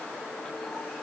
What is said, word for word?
(no speech)